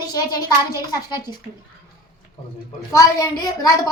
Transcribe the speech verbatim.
Share చేయండి, comment చేయండి, subscribe చేసుకోండి, ఫాలో చేయండి.